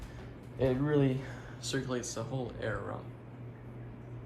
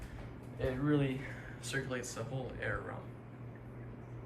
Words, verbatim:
It really circulates the whole air around.